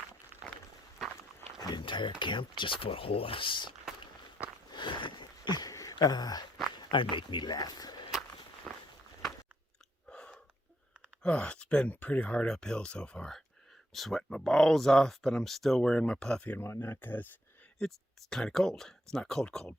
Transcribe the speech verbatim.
The entire camp just for horse. Uh, I make me laugh. Oh, it's been pretty hard uphill so far. I'm sweating my balls off, but I'm still wearing my puffy and whatnot because it's, it's kind of cold. It's not cold cold,